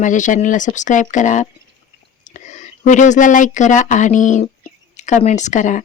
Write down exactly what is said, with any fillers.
माझ्या चॅनलला सबस्क्राईब करा, व्हिडिओजला लाईक करा आणि कमेंट्स करा.